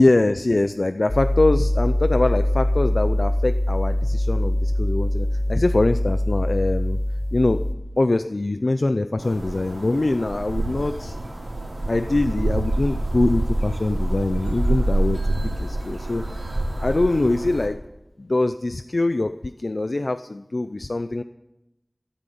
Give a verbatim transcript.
Yes, yes, like the factors. I'm talking about like factors that would affect our decision of the skills we want to learn. Like say for instance now, um, you know, obviously you mentioned the fashion design, but me now I would not. Ideally, I wouldn't go into fashion designing, even if I were to pick a skill. So I don't know. Is it like does the skill you're picking does it have to do with something